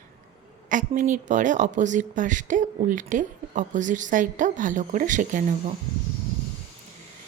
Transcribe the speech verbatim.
এক মিনিট পরে অপোজিট পাশে উল্টে অপোজিট সাইডটা ভালো করে সেঁকে নেব।